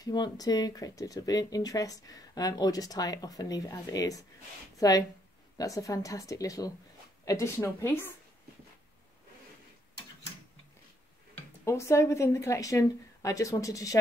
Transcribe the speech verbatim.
if you want to, create a little bit of interest, um, or just tie it off and leave it as it is. So that's a fantastic little additional piece. Also within the collection, I just wanted to show